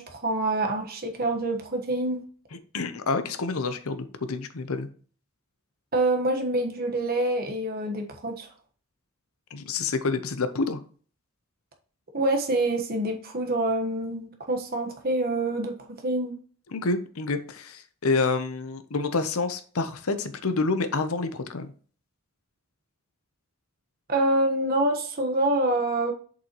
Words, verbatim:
Je prends, heu, un shaker de protéines. Ah ouais, qu'est-ce qu'on met dans un shaker de protéines? Je connais pas bien. Heu, moi je mets du lait et heu, des prods. C'est c'est quoi des c'est de la poudre? Ouais, c'est c'est des poudres, hem, concentrées, heu, de protéines. OK, OK et hem, donc dans ta séance parfaite, c'est plutôt de l'eau, mais avant les prods quand même? Heu, non, souvent, heu